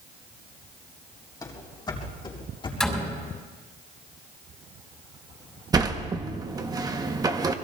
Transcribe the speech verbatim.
(no speech)